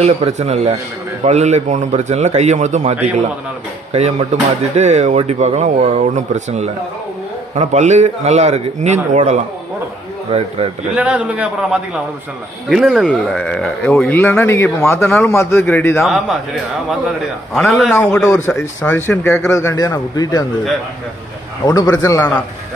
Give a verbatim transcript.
பல்லுல பிரச்சனை இல்ல, பல்லுல இப்போ ஒன்றும் பிரச்சனை இல்லை. கையை மட்டும் மாத்திக்கலாம், கையை மட்டும் மாத்திட்டு ஓட்டி பார்க்கலாம், ஒன்றும் பிரச்சனை இல்லை. ஆனா பல்லு நல்லா இருக்கு, நீ ஓடலாம். ரைட் ரைட் இல்லன்னா சொல்லுங்க, அப்புறம் மாத்திக்கலாம், ஒன்றும் பிரச்சனை இல்லை. இல்ல இல்ல இல்ல ஓ இல்லன்னா நீங்க இப்ப மாத்தனாலும் மாத்ததுக்கு ரெடி தான். ஆமா சரி, மாத்தலாம் ரெடி தான். ஆனாலும் நான் உங்ககிட்ட ஒரு சஜஷன் கேட்கறதுக்காண்டி தான் நான் தூக்கிட்டே வந்தது. ஒன்றும் பிரச்சனை இல்லைண்ணா.